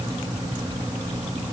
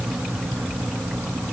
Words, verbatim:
(no speech)